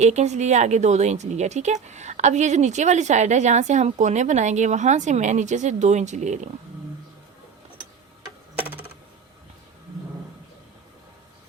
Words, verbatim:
एक इंच लिया, आगे दो दो इंच लिया, ठीक है। अब ये जो नीचे वाली साइड है जहाँ से हम कोने बनाएंगे वहां से मैं नीचे से दो इंच ले रही हूँ।